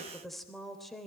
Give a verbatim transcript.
with a small change.